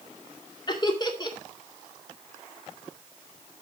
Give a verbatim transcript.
(no speech)